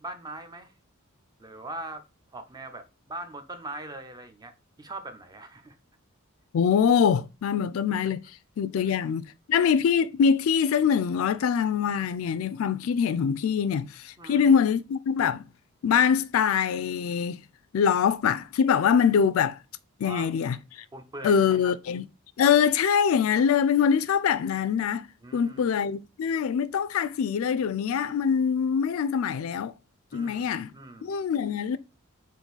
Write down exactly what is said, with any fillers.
บ้านไม้ไหมหรือว่าออกแนวแบบบ้านบนต้นไม้เลยอะไรอย่างเงี้ยพี่ชอบแบบไหนอะโอ้บ้านแบบต้นไม้เลยดูตัวอย่างถ้ามีพี่มีที่สักหนึ่งร้อยตารางวาเนี่ยในความคิดเห็นของพี่เนี่ยอืพี่เป็นคนที่มชอบแบบบ้านสไตล์ลอฟอะที่แบบว่ามันดูแบบยังไงว้าวเดียปูนเปื่อเออยใช่ไหมครับเออใช่อย่างนั้นเลยเป็นคนที่ชอบแบบนั้นนะอืปูนเปื่อยมใช่ไม่ต้องทาสีเลยเดี๋ยวนี้มันไม่ทันสมัยแล้วจริงไหมอืมอ่ะอืมอืมอย่างนั้นเลย